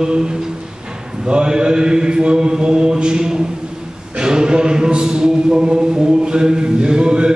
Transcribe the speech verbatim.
Daj da i Tvojom pomoću obažno stupamo putem njegove